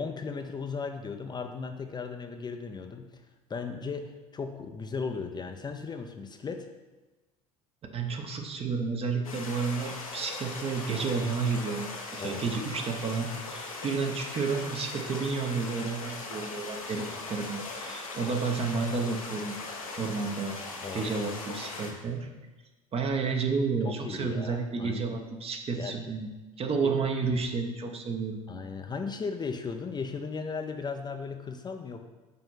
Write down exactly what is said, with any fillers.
on kilometre uzağa gidiyordum. Ardından tekrardan eve geri dönüyordum. Bence çok güzel oluyordu yani. Sen sürüyor musun bisiklet? Ben çok sık sürüyorum. Özellikle bu aralar bisikletle gece ormana gidiyorum. Ee, gece üçte falan. Birden çıkıyorum, bisiklete biniyorum ve ormana gidiyorum. Gerektiklerim. Orada bazen mangal yapıyorum ormanda. Gece vakti bisikletle. Bayağı eğlenceli oluyor. Çok, çok seviyorum. Özellikle aynen. Gece vakti bisiklet sürmeyi. Ya da orman yürüyüşlerini çok seviyorum. Aynen. Hangi şehirde yaşıyordun? Yaşadığın yer herhalde biraz daha böyle kırsal mı yok?